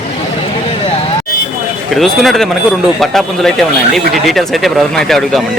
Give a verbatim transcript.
ఇక్కడ చూసుకున్నట్టయితే మనకు రెండు పట్టా పుంజులు అయితే ఉన్నాయండి. వీటి డీటెయిల్స్ అయితే బ్రదర్ని అయితే అడుగుదామండి.